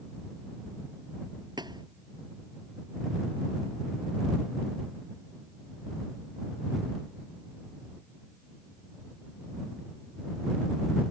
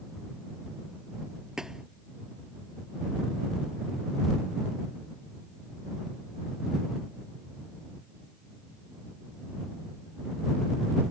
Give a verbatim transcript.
(no speech)